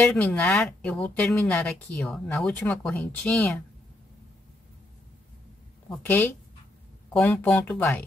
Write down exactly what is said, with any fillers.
terminar, eu vou terminar aqui, ó, na última correntinha, ok? Com um ponto baixo.